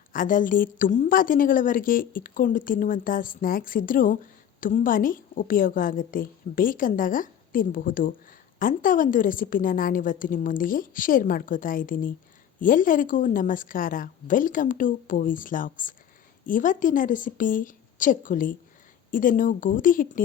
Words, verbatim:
ಅದಲ್ಲದೆ ತುಂಬ ದಿನಗಳವರೆಗೆ ಇಟ್ಕೊಂಡು ತಿನ್ನುವಂಥ ಸ್ನ್ಯಾಕ್ಸ್ ಇದ್ದರೂ ತುಂಬಾ ಉಪಯೋಗ ಆಗುತ್ತೆ, ಬೇಕಂದಾಗ ತಿನ್ನಬಹುದು. ಅಂಥ ಒಂದು ರೆಸಿಪಿನ ನಾನಿವತ್ತು ನಿಮ್ಮೊಂದಿಗೆ ಶೇರ್ ಮಾಡ್ಕೋತಾ ಇದ್ದೀನಿ. ಎಲ್ಲರಿಗೂ ನಮಸ್ಕಾರ, ವೆಲ್ಕಮ್ ಟು ಪೂವೀಸ್ ವ್ಲಾಗ್ಸ್. ಇವತ್ತಿನ ರೆಸಿಪಿ ಚಕ್ಕುಲಿ. ಇದನ್ನು ಗೋಧಿ ಹಿಟ್ಟಿನ